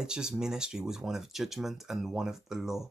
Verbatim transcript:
Elijah's ministry was one of judgment and one of the law.